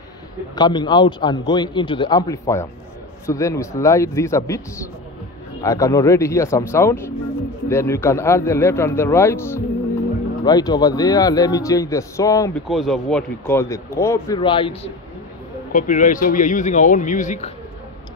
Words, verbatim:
coming out and going into the amplifier. So then we slide this a bit. I can already hear some sound. Then we can add the left and the right. Right over there. Let me change the song because of what we call the copyright. Copyright. So we are using our own music.